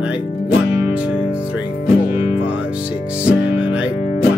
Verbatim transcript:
eight, one, two, three, four, five, six, seven, eight.